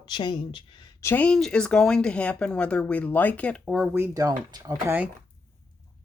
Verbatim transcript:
change. Change is going to happen whether we like it or we don't, okay?